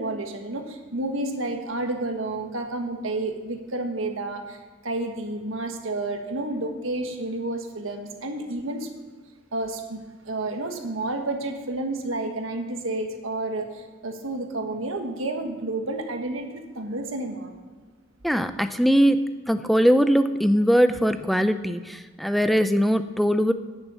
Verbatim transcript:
evolution. You know, movies like Adugalom, Kakamuttai, Vikram Veda, Kaidi, Master, you know, Lokesh Universe films, and even uh, s- uh, you know, small budget films like ninety-six or uh, Sood Kavam, you know, gave a global identity to Tamil cinema. Yeah, actually, the Kollywood looked inward for quality, uh, whereas you know Tollywood